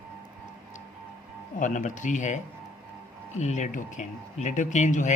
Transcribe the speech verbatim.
और number three है lidocaine. Lidocaine जो है